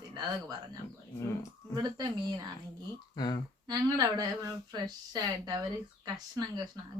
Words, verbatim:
അതൊക്കെ പറഞ്ഞാൽ പോയി. ഇവിടുത്തെ മീനാണെങ്കിൽ ഞങ്ങളുടെ അവിടെ ഫ്രഷ് ആയിട്ട് അവര് കഷ്ണം കഷ്ണം